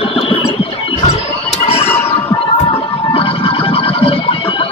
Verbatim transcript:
(no speech)